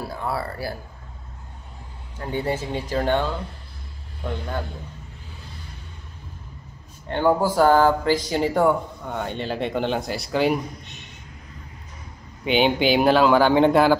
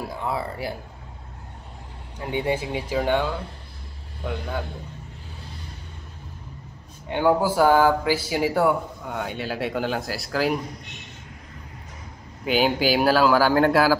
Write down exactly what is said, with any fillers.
R. Yan. Nandito yung signature ng Colnago. Ayan naman po sa presyo nito. Uh, ilalagay ko na lang sa screen. P M P M na lang. Marami naghahanap